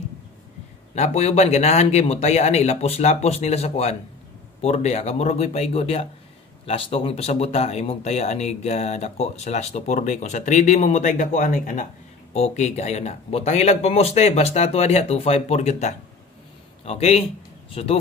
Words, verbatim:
Napoy uban ganahan kay mo taya ani lapos-lapos nila sa kuan. Porde aka muragoy paigo diha. Lasto kung ipasabuta ay mong taya anig uh, dako sa lasto porde kung sa three D mo mutay dako anig ana. Okay kaayo na. Butang ilag pamoste basta ato diha two five four gyud ta. Okay? So two